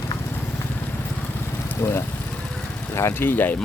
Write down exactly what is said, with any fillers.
ดูนะสถานที่ใหญ่